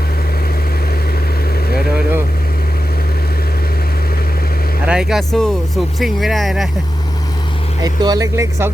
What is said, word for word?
เดี๋ยวดูดูอะไรก็สู้สูบซิ่งไม่ได้นะไอตัวเล็กๆสอง